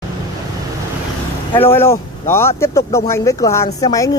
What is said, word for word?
Hello hello. Đó, tiếp tục đồng hành với cửa hàng xe máy